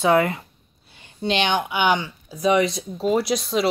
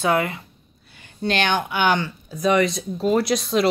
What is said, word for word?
So now um, those gorgeous little